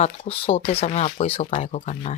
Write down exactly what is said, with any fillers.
रात को सोते समय आपको इस उपाय को करना है।